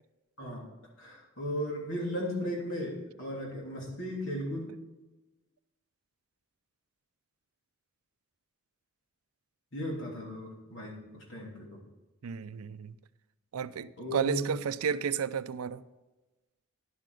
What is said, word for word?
हाँ, और फिर लंच ब्रेक में और आगे मस्ती खेलकूद, ये होता था तो भाई उस टाइम पे तो। हम्म हम्म, हम्म। और फिर कॉलेज और का फर्स्ट ईयर कैसा था तुम्हारा?